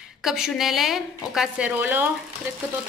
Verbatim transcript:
Căpșunele, o caserolă, cred că tot